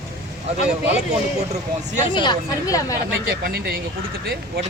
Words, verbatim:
அது வழக்கு ஒன்று போட்டிருக்கோம் சிஎஸ்ஆர் ஒன்று அன்னைக்கே பண்ணிட்டு இங்கே கொடுத்துட்டு உடனே